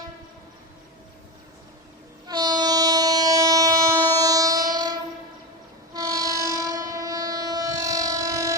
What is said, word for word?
(no speech)